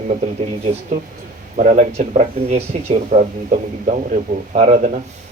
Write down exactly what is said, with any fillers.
కృతజ్ఞతలు తెలియజేస్తూ మరి అలాగే చిన్న ప్రకటన చేసి చివరి ప్రార్థనతో ముగిద్దాం. రేపు ఆరాధన